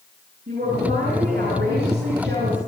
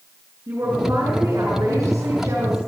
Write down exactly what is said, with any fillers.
You were blindly, outrageously jealous